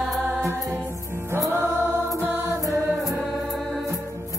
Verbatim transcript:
Oh,